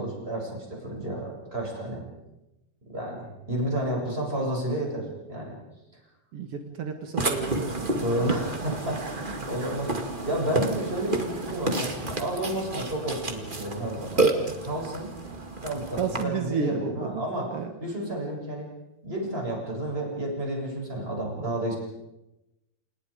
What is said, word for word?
Dersin işte fırıncı kaç tane? Yani yirmi tane yaptırsan fazlasıyla yeter. Yani. yirmi tane yaptırsan doğru. Ya ben de şöyle bir şey var. Az olmasın çok olsun. Kalsın. Kalsın biz yiyelim. Ama evet. Düşünsene dedim ki yedi tane yaptırdın ve yetmediğini düşünsene adam daha da